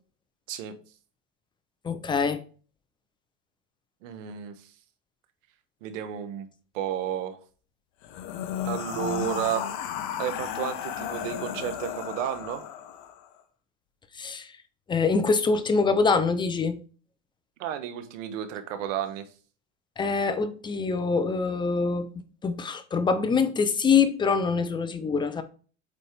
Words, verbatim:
Sì. Ok. Mm, vediamo un po'. Allora, hai fatto anche tipo dei concerti a Capodanno? Eh, in quest'ultimo capodanno, dici? Ah, negli ultimi due o tre Capodanni. Eh, oddio, eh, p- p- probabilmente sì, però non ne sono sicura, sai?